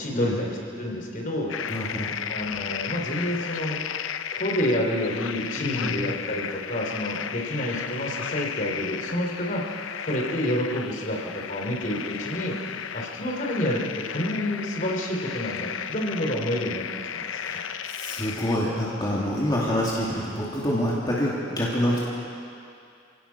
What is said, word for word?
しんどいたりするんですけど、あの、まあ、全然その、個でやるよりチームでやったりとか、そのできない人の支えてあげる、その人が取れて喜ぶ姿とかを見ていくうちに、あ、人のためにやるってこんなに素晴らしいことなんだ、どんどんどんどん思えるようになってきたんですね。すごい。なんかあの、今話聞いてて僕と全く逆の